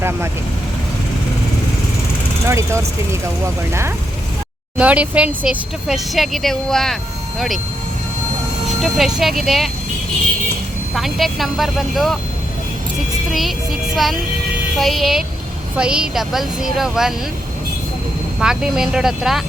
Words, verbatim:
ಆರಾಮಾಗಿ ನೋಡಿ ತೋರಿಸ್ತೀನಿ ಈಗ ಹೂವುಗಳನ್ನ. ನೋಡಿ ಫ್ರೆಂಡ್ಸ್, ಎಷ್ಟು ಫ್ರೆಶ್ ಆಗಿದೆ ಹೂವು ನೋಡಿ, ಎಷ್ಟು ಫ್ರೆಶ್ ಆಗಿದೆ. ಕಾಂಟ್ಯಾಕ್ಟ್ ನಂಬರ್ ಬಂದು six three six one five eight five double zero one Magadi main road ಹತ್ರ.